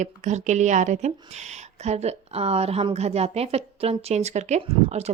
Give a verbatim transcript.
घर के लिए आ रहे थे घर, और हम घर जाते हैं फिर तुरंत चेंज करके और